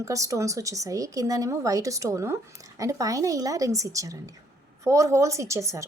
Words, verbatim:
ఇంకా స్టోన్స్ వచ్చేసాయి, కిందనేమో white stone and పైన ఇలా రింగ్స్ ఇచ్చారండి. ఫోర్ హోల్స్ ఇచ్చేసారు.